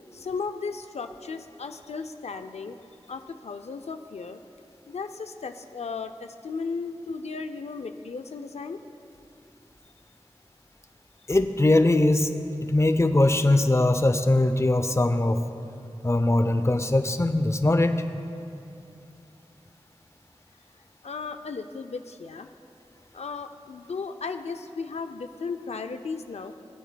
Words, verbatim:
Some of these structures are still standing after thousands of years. That's a tes- uh, testament to their, you know, materials and design. It really is. It makes you question the sustainability of some of uh, modern construction, does not it? Uh, a little bit, yeah. Uh, though I guess we have different priorities now.